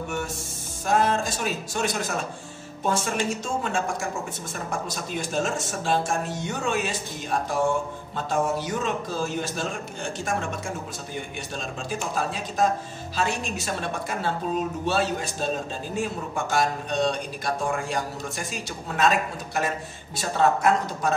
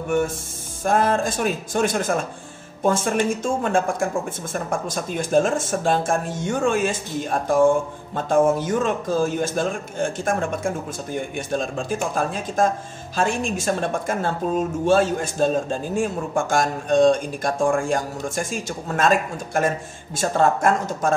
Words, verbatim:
besar eh sorry sorry sorry salah pound sterling itu mendapatkan profit sebesar empat puluh satu US dollar, sedangkan euro U S D atau mata uang euro ke U S dollar kita mendapatkan dua puluh satu US dollar. Berarti totalnya kita hari ini bisa mendapatkan enam puluh dua US dollar, dan ini merupakan uh, indikator yang menurut saya sih cukup menarik untuk kalian bisa terapkan untuk para